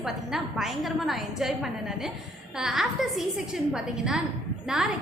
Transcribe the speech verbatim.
பார்த்தீங்கன்னா பயங்கரமாக நான் என்ஜாய் பண்ணேன். நான் ஆஃப்டர் சி செக்ஷன் பார்த்தீங்கன்னா நான்